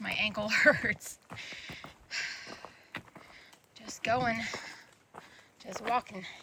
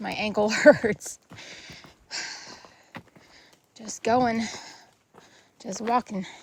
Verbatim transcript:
My ankle hurts. Just going, just walking.